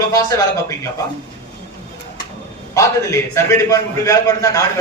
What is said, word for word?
ஃபாஸ்டா வேலை பார்ப்பீங்களாப்பா? பார்த்தது இல்லையே. சர்வே டிபார்ட்மெண்ட் வேலை பண்ணா நாடு